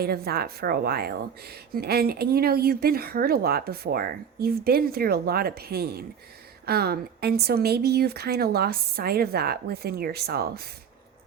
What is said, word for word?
of that for a while. And, and, and, you know, you've been hurt a lot before. You've been through a lot of pain. Um, and so maybe you've kind of lost sight of that within yourself.